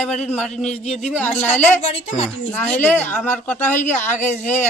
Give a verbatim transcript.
বাড়ির মাটি নিচ দিয়ে দিবে, আর নাহলে নাহলে আমার কথা হল কি আগে যে